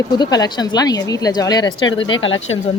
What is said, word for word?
புது கலெக்ஷன்ஸ்லாம் நீங்கள் வீட்டில் ஜாலியாக ரெஸ்ட் எடுத்துக்கிட்டே கலெக்ஷன்ஸ் வந்து